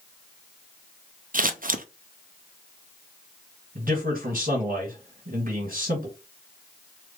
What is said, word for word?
It differed from sunlight in being simple.